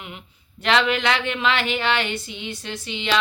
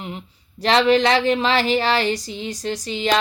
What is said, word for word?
जावे लागे माही आई शीस सिया।